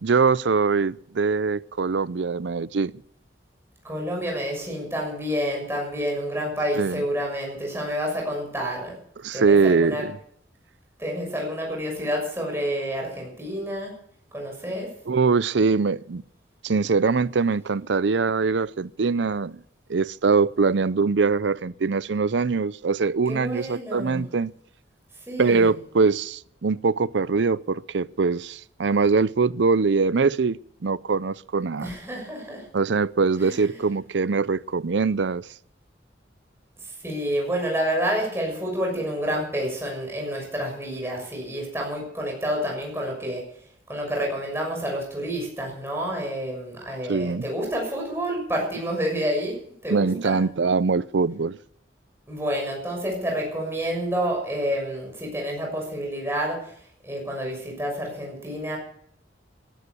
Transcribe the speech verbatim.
Yo soy de Colombia, de Medellín. Colombia, Medellín, también, también, un gran país Sí, seguramente. Ya me vas a contar. ¿Tenés alguna, sí. tenés alguna curiosidad sobre Argentina? ¿Conoces? Uy, sí, me, sinceramente me encantaría ir a Argentina. He estado planeando un viaje a Argentina hace unos años, hace un Qué año bueno. exactamente, pero Sí. pues un poco perdido porque pues además del fútbol y de Messi, no conozco nada. O sea, me puedes decir como que me recomiendas. Sí, bueno, la verdad es que el fútbol tiene un gran peso en, en nuestras vidas y, y está muy conectado también con lo que, con lo que recomendamos a los turistas, ¿no? Eh, eh, ¿te Sí, gusta el fútbol? Partimos desde ahí. ¿Te me gusta? encanta, amo el fútbol. Bueno, entonces te recomiendo, eh, si tenés la posibilidad, eh, cuando visitas Argentina,